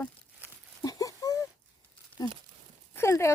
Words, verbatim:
ขึ้นเร็ว